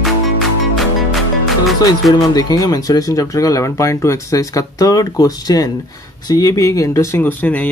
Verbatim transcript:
दोस्तों इस वीडियो में हम देखेंगे मेंस्ट्रुएशन चैप्टर का इलेवन पॉइंट टू एक्सरसाइज का थर्ड क्वेश्चन। सो ये भी एक इंटरेस्टिंग क्वेश्चन है।